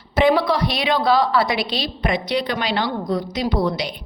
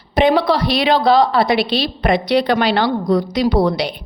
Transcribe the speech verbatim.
ప్రముఖ హీరోగా అతడికి ప్రత్యేకమైన గుర్తింపు ఉంది.